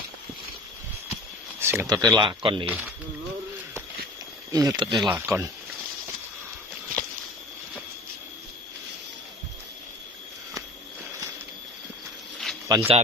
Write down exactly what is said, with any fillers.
Sing ngetut lakon iki. Ngetut lakon. Pancat